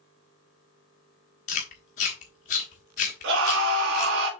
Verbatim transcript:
(no speech)